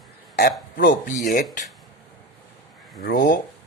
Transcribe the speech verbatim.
appropriate row